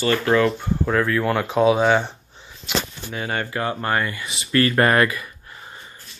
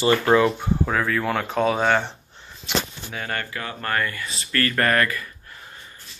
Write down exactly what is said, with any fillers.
slip rope, whatever you want to call that. And then I've got my speed bag